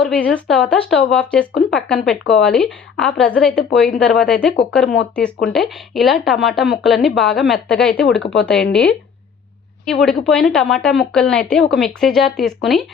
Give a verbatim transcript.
Four whistles తర్వాత stove off చేసుకుని పక్కన పెట్టుకోవాలి. ఆ ప్రెజర్ అయితే పోయిన తర్వాత అయితే కుక్కర్ మూత తీసుకుంటే ఇలా టమాటా ముక్కలన్నీ బాగా మెత్తగా అయితే ఉడికిపోతాయండి. ఈ ఉడికిపోయిన టమాటా ముక్కలను అయితే ఒక మిక్సీ జార్ తీసుకుని